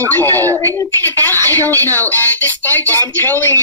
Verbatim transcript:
call. I don't know. I'm telling you.